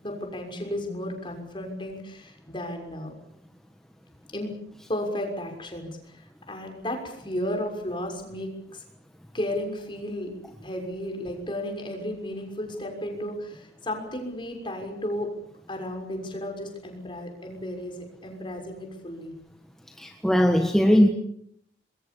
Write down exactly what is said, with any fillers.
the potential is more confronting than uh, imperfect actions. And that fear of loss makes caring feel heavy, like turning every meaningful step into something we tie to around instead of just embra- embracing, embracing it fully. Well, hearing